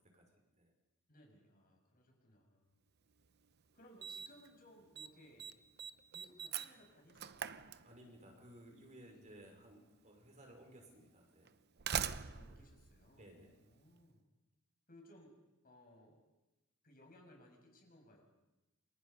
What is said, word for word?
그때까지. 네. 네네. 아 그러셨구나. 그럼 뭐 지금은 좀 뭐 이렇게 계속 같은 회사 다니시나요? 아닙니다. 그 이후에 이제 한 어, 회사를 옮겼습니다. 네. 옮기셨어요? 네. 그리고 좀 어 그 영향을 많이 끼친 건가요?